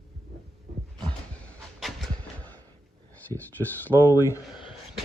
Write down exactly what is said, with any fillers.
See, it's just slowly